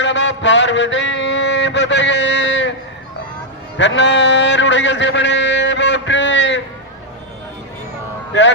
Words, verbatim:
பார்வதி பதையே தென்னாருடைய சிவனே போற்றி.